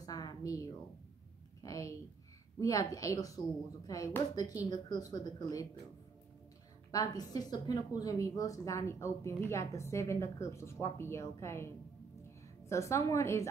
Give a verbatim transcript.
sign male. Okay. We have the Eight of Swords. Okay. What's the King of Cups for the collective? About the Six of Pentacles in reverse is on the open. We got the Seven of Cups of Scorpio. Okay. So someone is